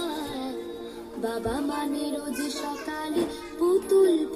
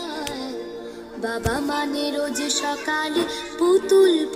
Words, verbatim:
বাবা মানে রোজ সকালে পুতুল